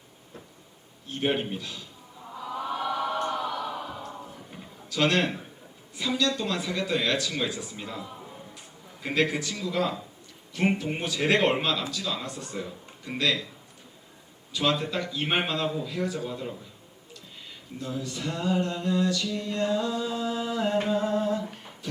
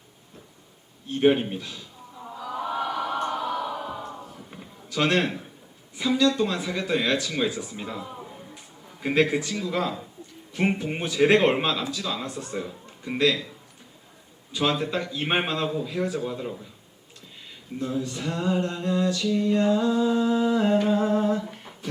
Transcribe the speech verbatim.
이별입니다. 저는 삼 년 동안 사귀었던 여자친구가 있었습니다. 근데 그 친구가 군 복무 제대가 얼마 남지도 않았었어요. 근데 저한테 딱 이 말만 하고 헤어지자고 하더라고요. 널 사랑하지 않아